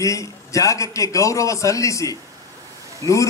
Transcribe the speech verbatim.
ಈ ಜಾಗಕ್ಕೆ ಗೌರವ ಸಲ್ಲಿಸಿ ನೂರು